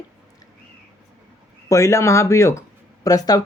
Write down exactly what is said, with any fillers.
पहिला महाभियोग प्रस्ताव